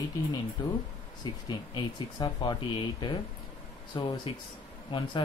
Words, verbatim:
eighteen into sixteen. eight six are forty-eight. So six ones are